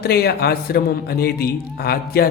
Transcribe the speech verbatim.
దత్తాత్రేయ ఆశ్రమం అనేది ఆధ్యాత్మిక